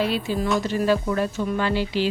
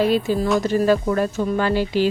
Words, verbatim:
ಹಾಗೆ ತಿನ್ನೋದ್ರಿಂದ ಕೂಡ ತುಂಬಾನೇ ಟೇಸ್ಟ್